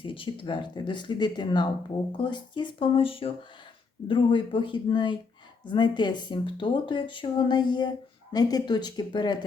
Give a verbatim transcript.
Четверте. Дослідити навпуклості з допомогою другої похідної, знайти асимптоту, якщо вона є, знайти точки перетину